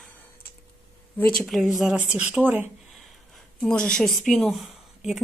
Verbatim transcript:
Вичіплюю зараз ці штори. Може, щось спіну